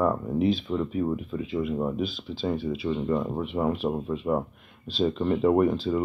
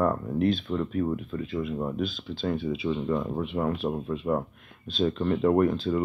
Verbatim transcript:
And these for the people, for the children of God. This pertains to the children of God. Verse five, I'm stopping verse five. It said, commit their way unto the